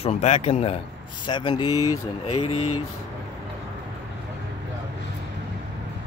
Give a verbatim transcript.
from back in the seventies and eighties.